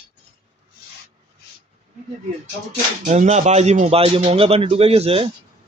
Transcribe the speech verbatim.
না বাই দিমু বাই দিমু অঙ্গে পানি ঢুকে গেছে।